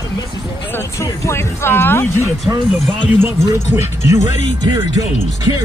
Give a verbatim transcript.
So two point five. I need you to turn the volume up real quick. You ready? Here it goes. Here